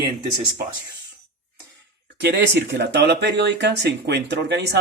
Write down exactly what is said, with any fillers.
siguientes espacios. Quiere decir que la tabla periódica se encuentra organizada